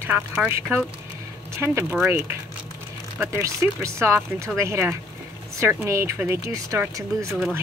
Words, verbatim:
top harsh coat tend to break, but they're super soft until they hit a certain age where they do start to lose a little